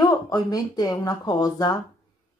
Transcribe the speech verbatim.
Io ho in mente una cosa